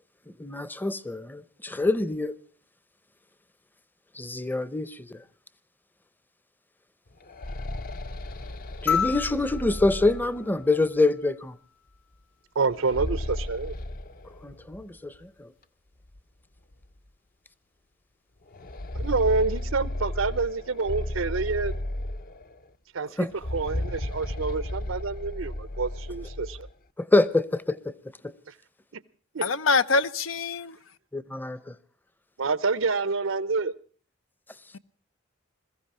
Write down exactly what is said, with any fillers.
نچسبه خیلی دیگه زیادی چیزه جدی هیچ کدومشون دوست داشتنی نبودن به جز دیوید بکام. آنتونا دوست داشتنی آنتونا دوست داشتنی نبود. رایان گیگز هم فقط از اینکه با اون چهره کثیف خائنش آشنا بشن بعدم نمیومد بازیش رو دوست داشتم. الان معطل چیم؟ معطل گرداننده.